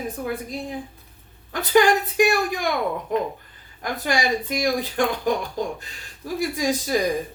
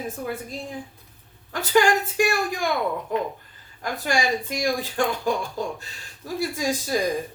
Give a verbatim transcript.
the source again. I'm trying to tell y'all. I'm trying to tell y'all. Look at this shit.